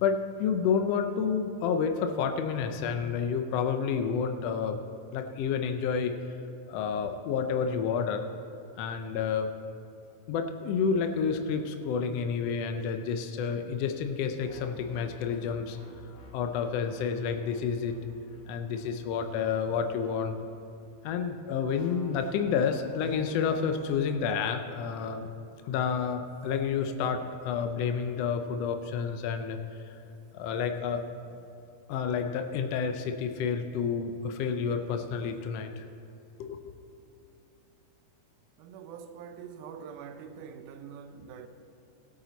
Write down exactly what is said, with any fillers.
but you don't want to uh, wait for forty minutes, and you probably won't uh, like even enjoy uh, whatever you order. And uh, but you like you keep scrolling anyway, and uh, just uh, just in case like something magically jumps out of and says like this is it, and this is what uh, what you want. And uh, when nothing does, like instead of uh, choosing the app, uh, the like you start uh, blaming the food options, and uh, like uh, uh, like the entire city failed to fail you personally tonight. And the worst part is how dramatic the internal di-